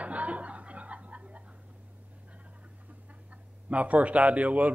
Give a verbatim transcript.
My first idea was,